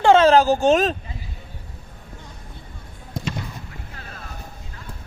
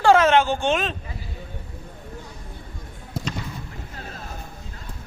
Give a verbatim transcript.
வராதரா Gokul